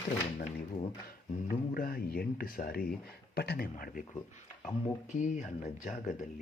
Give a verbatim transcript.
ಮಂತ್ರವನ್ನು ನೀವು ನೂರ ಎಂಟು ಸಾರಿ ಪಠನೆ ಮಾಡಬೇಕು. ಅಮ್ಮೊಕ್ಕೆ ಅನ್ನೋ ಜಾಗದಲ್ಲಿ